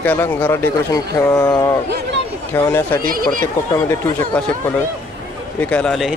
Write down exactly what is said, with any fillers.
त्याला घरात डेकोरेशन ठेव ठेवण्यासाठी प्रत्येक कोपऱ्यामध्ये ठेवू शकता असे फुलं विकायला आले आहेत.